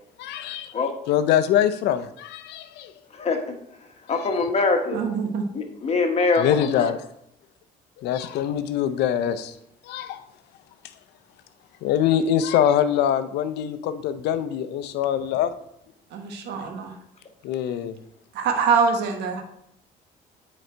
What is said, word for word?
Well, well, guys, where are you from? I'm from America. me, me and Mary. Very dark. Nice to meet you guys. Maybe inshallah one day you come to Gambia, inshallah. Inshallah. Yeah. How, how is it there?